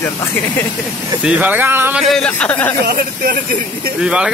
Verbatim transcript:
FIFA കാണാൻ പറ്റില്ല.